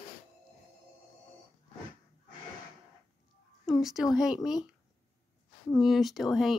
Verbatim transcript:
You still hate me? You still hate me?